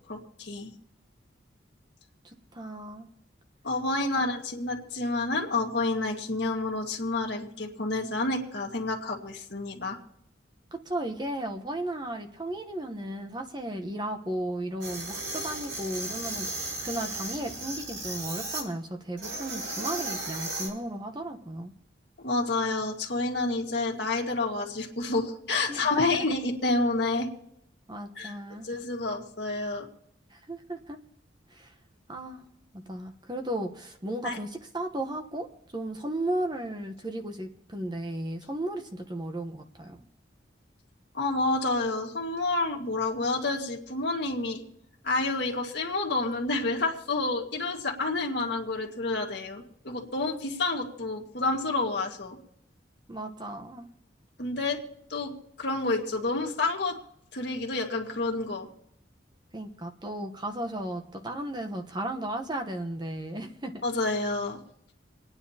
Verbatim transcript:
그렇게. 좋다. 어버이날은 지났지만은 어버이날 기념으로 주말을 이렇게 보내지 않을까 생각하고 있습니다. 그쵸. 이게 어버이날이 평일이면은 사실 일하고 이러고 뭐 학교 다니고 이러면은 그날 당일에 챙기기 좀 어렵잖아요. 저 대부분 주말에 그냥 기념으로 하더라고요. 맞아요. 저희는 이제 나이 들어가지고 사회인이기 때문에 맞아. 어쩔 수가 없어요. 아, 맞아. 그래도 뭔가 좀 네. 식사도 하고 좀 선물을 드리고 싶은데 선물이 진짜 좀 어려운 것 같아요. 아, 맞아요. 선물 뭐라고 해야 되지? 부모님이 아유, 이거 쓸모도 없는데 왜 샀어? 이러지 않을 만한 거를 드려야 돼요. 그리고 너무 비싼 것도 부담스러워하셔. 맞아. 근데 또 그런 거 있죠. 너무 싼 거 드리기도 약간 그런 거. 그러니까 또 가서 저 또 다른 데서 자랑도 하셔야 되는데 맞아요.